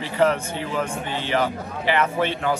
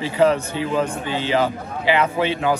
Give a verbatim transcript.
because he was the uh, athlete and also